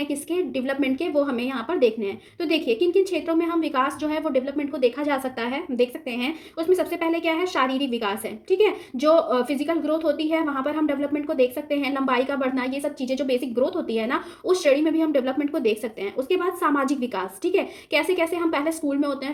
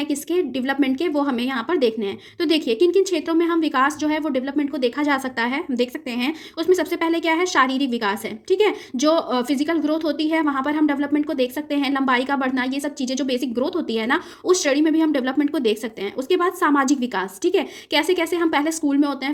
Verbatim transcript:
किसके डेवलपमेंट के, वो हमें यहाँ पर देखने हैं। तो देखिए किन किन क्षेत्रों में हम विकास जो है वो डेवलपमेंट को देखा जा सकता है, देख सकते हैं। उसमें सबसे पहले क्या है, शारीरिक विकास है, ठीक है। जो फिजिकल ग्रोथ होती है वहाँ पर हम डेवलपमेंट को देख सकते हैं, लंबाई का बढ़ना, ये सब चीज़ें जो बेसिक ग्रोथ होती है ना, उस श्रेणी में भी हम डेवलपमेंट को देख सकते हैं। उसके बाद सामाजिक विकास, ठीक है, कैसे कैसे हम पहले स्कूल में होते हैं,